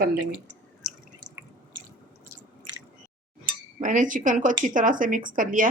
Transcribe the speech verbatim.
कर लेंगे। मैंने चिकन को अच्छी तरह से मिक्स कर लिया है।